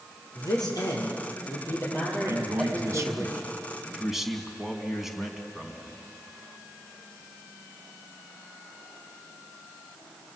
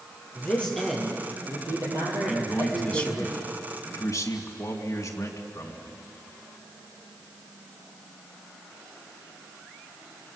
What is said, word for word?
This end would be a matter And of going to the everyday living. Supreme Court, you receive twelve years' rent from them.